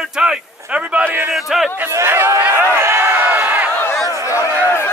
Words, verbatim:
Tight. Everybody in there tight.